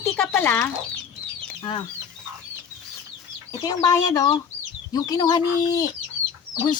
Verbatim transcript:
Hindi ka pala. Ah. Ito yung bayad, oh. Yung kinuha ni Bunso